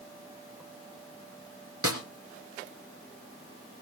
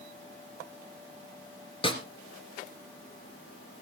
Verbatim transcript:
(no speech)